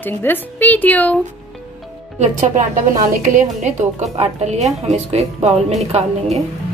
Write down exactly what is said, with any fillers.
This video. Lachha paratha बनाने के लिए हमने दो कप आटा लिया, हम इसको एक बाउल में निकाल लेंगे।